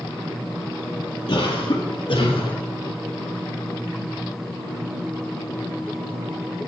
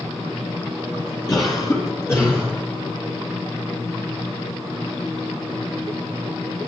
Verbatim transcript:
(no speech)